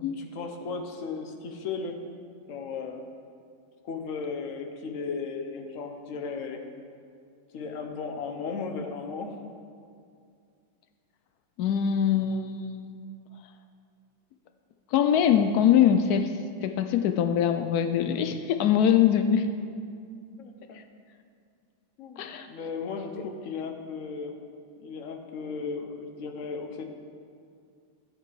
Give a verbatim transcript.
Tu penses quoi de ce, ce qu'il fait, là? Genre, euh, tu trouves euh, qu'il est, genre, je dirais, qu'il est un bon amant, mauvais amant? Hmm, quand même, quand même, c'est c'est facile de tomber amoureux de lui. Amoureuse de lui. Mais moi, je trouve qu'il est un peu, il est un peu, je dirais, obsédé